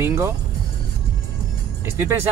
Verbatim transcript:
Domingo. Estoy pensando